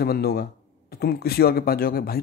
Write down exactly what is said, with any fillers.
बंद होगा तो तुम किसी और के पास जाओगे, भाई